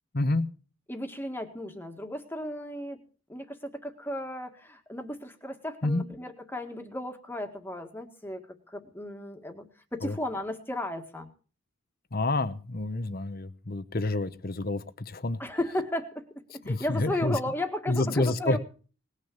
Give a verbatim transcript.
Мгм. И вычленять нужно. С другой стороны, мне кажется, это как, э, на быстрых скоростях, там, Мгм. например, какая-нибудь головка этого, знаете, как, м, эва Кого? патефона, она стирается. А, ну, не знаю, я буду переживать теперь за головку патефона. Я за свою голову, я пока За за только твою за за свою.